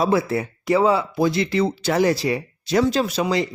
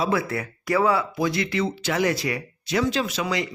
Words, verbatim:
બાબતે કેવા પોઝિટિવ ચાલે છે. જેમ જેમ સમય